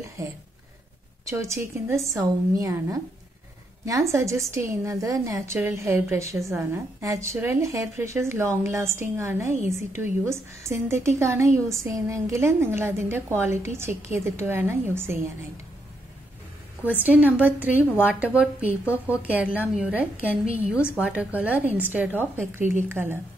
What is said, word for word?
Hair. ചോദിച്ചിരിക്കുന്നത് സൗമ്യയാണ്. ഞാൻ suggest ചെയ്യുന്നത് നാച്ചുറൽ ഹെയർ ബ്രഷസ് ആണ്. Natural hair brushes long lasting ആണ്, ഈസി ടു യൂസ്. സിന്തറ്റിക് ആണ് യൂസ് ചെയ്യുന്നതെങ്കിൽ നിങ്ങൾ അതിന്റെ ക്വാളിറ്റി ചെക്ക് ചെയ്തിട്ട് വേണം യൂസ് ചെയ്യാനായിട്ട്. Question number three. What about paper for Kerala mural? Can we use watercolor instead of acrylic color?